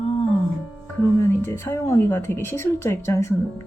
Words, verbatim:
아, 그러면 이제 사용하기가 되게 시술자 입장에서는